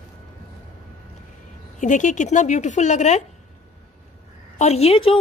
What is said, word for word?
ये देखिए कितना ब्यूटीफुल लग रहा है। और ये जो